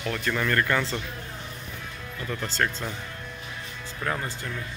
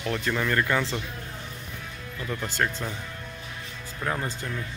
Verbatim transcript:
латиноамериканцев. Вот эта секция с пряностями.